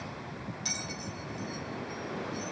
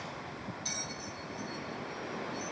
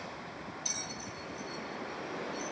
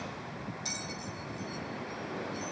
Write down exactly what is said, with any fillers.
(no speech)